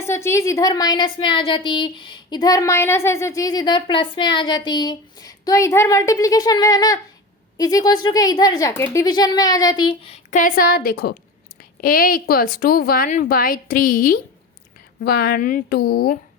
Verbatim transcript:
सो चीज़ इधर माइनस में आ जाती, इधर माइनस है सो चीज़ इधर प्लस में आ जाती, तो इधर मल्टीप्लिकेशन में है ना, इज इक्वल्स टू के इधर जाके डिवीजन में आ जाती। कैसा देखो, ए equals to one by three, one two